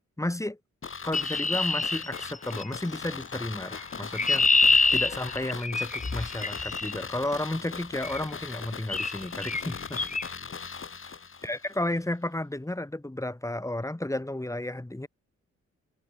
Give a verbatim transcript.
Masih kalau bisa dibilang masih acceptable, masih bisa diterima. Maksudnya tidak sampai yang mencekik masyarakat juga. Kalau orang mencekik ya orang mungkin nggak mau tinggal di sini kali. Ya, kalau yang saya pernah dengar ada beberapa orang tergantung wilayahnya.